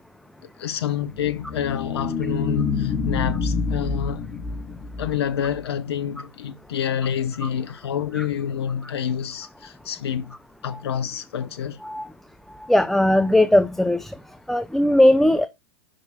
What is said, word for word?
Some take uh, afternoon naps, uh, while other uh, think it yeah, lazy. How do you mon- uh, use sleep across culture? Yeah, uh, great observation. Uh, in many